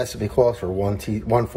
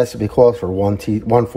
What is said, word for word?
recipe calls for one tea, one